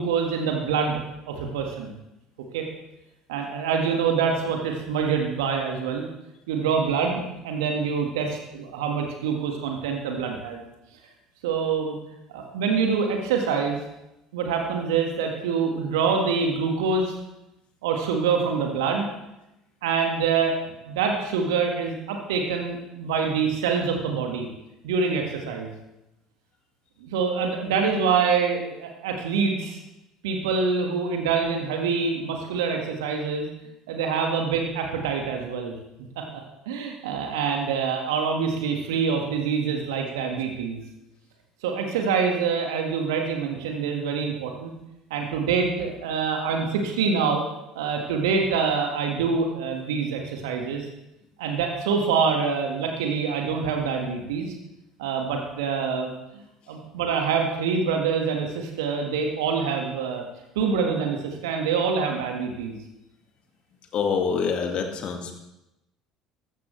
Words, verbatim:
glucose in the blood of a person. Okay, and as you know, that's what is measured by as well. You draw blood and then you test how much glucose content the blood has. So uh, when you do exercise, what happens is that you draw the glucose or sugar from the blood, and uh, that sugar is uptaken by the cells of the body during exercise. So uh, that is why athletes, people who indulge in heavy muscular exercises, uh, they have a big appetite as well, uh, and uh, are obviously free of diseases like diabetes. So exercise, uh, as you rightly mentioned, is very important. And to date, uh, I'm sixty now. Uh, to date, uh, I do uh, these exercises, and that so far, uh, luckily, I don't have diabetes. Uh, but uh, but I have three brothers and a sister. They all have uh, two brothers and a sister, and they all have diabetes. Oh, yeah, that sounds